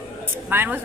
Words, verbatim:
Mine was